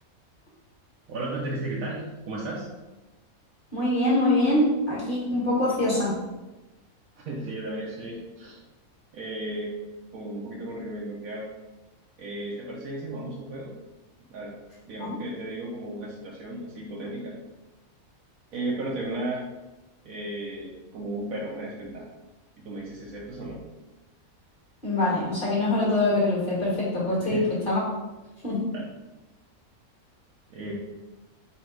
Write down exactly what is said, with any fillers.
Hola Patricia, ¿qué tal? ¿Cómo estás? Muy bien, muy bien. Aquí un poco ociosa. Sí, yo también estoy eh, con un poquito aburrimiento. ¿Qué hago? Eh, ¿te parece bien si jugamos un juego? A ver, digamos que te digo como una situación así hipotética, eh, pero tengo una, eh, como un perro, una desventaja. Y tú me dices si es cierto o no. Vale, o sea que no es para todo lo que luce. Perfecto, pues estoy dispuesta. Va. Vale. Eh,